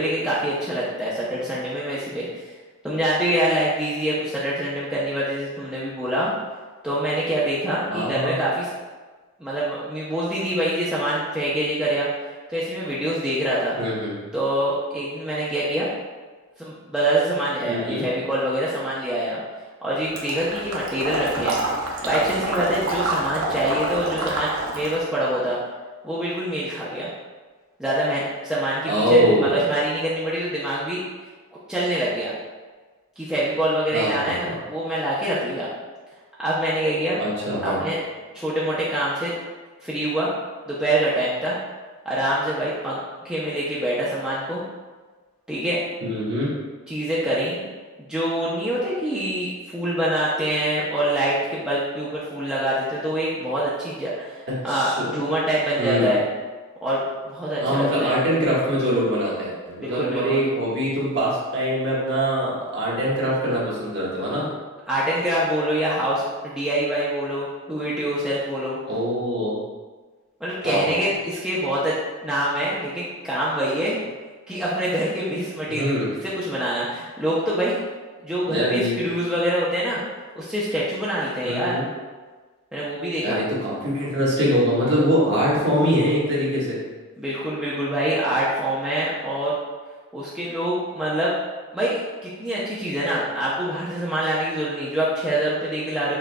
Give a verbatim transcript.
काफी अच्छा लगता है सैटरडे संडे में। वैसे तुम जानते हो यार लाइफ इजी है, कुछ सैटरडे संडे में करने वाली, जैसे तुमने भी बोला। तो मैंने क्या देखा कि घर में हाँ काफी मतलब मम्मी बोलती थी भाई ये सामान फेंके ये कर, तो ऐसे में वीडियोस देख रहा था। बिल्कुल। तो एक दिन मैंने क्या किया, सम- बाजार से सामान ले आया, ये हम्म। फेविकॉल वगैरह सामान ले आया, और ये देखा कि ये मटेरियल रखे हैं। बाई चांस की बात है, जो सामान चाहिए था और जो सामान मेरे पास पड़ा हुआ था वो बिल्कुल मेल खा गया। ज़्यादा मैं सामान के पीछे आओ। मगजमारी नहीं करनी पड़ी, तो दिमाग भी चलने लग गया कि फेविकॉल वगैरह हाँ लाना हाँ है, हाँ। वो मैं ला के रख लिया। अब मैंने क्या किया, अच्छा हाँ। अपने छोटे मोटे काम से फ्री हुआ, दोपहर का टाइम था, आराम से भाई पंखे में लेके बैठा सामान को, ठीक है, हम्म। चीज़ें करी। जो नहीं होते कि फूल बनाते हैं और लाइट के बल्ब के ऊपर फूल लगा देते हैं, तो वो एक बहुत अच्छी ज- अच्छा। आ, झूमर टाइप बन जाता है, हम्म। और बहुत हाँ अच्छा मतलब लगता है। आर्ट एंड क्राफ्ट में जो लोग बनाते हैं, बिल्कुल मतलब मेरी बिल्कुल। हॉबी तुम पास टाइम में अपना आर्ट एंड क्राफ्ट करना पसंद करते हो है ना? आर्ट एंड क्राफ्ट बोलो या हाउस डी आई वाई बोलो, डू इट योर सेल्फ बोलो, ओ। मतलब हाँ कहने हाँ। के इसके बहुत अच्छ- नाम है, लेकिन काम वही है कि अपने घर के बेस मटेरियल हम्म। से कुछ बनाना। लोग तो भाई जो घर यार पे ये स्क्रूज वगैरह होते हैं ना, उससे स्टैचू बना लेते हैं यार, हम्म। मैंने वो भी देखा। यार ये तो काफी इंटरेस्टिंग होगा, मतलब वो आर्ट फॉर्म ही है एक तरीके से। बिल्कुल बिल्कुल भाई, आर्ट फॉर्म है, और उसके लोग मतलब भाई कितनी अच्छी चीज़ है ना, आपको बाहर से सामान लाने की जरूरत नहीं, जो आप छह हजार रुपये दे के ला रहे हो